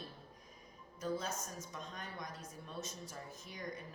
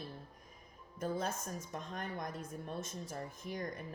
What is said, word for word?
the lessons behind why these emotions are here and